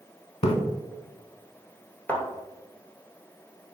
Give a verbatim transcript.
(no speech)